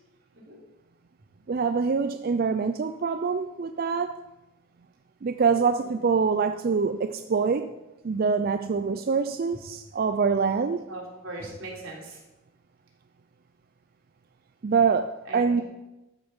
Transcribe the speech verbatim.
We have a huge environmental problem with that because lots of people like to exploit the natural resources of our land. But and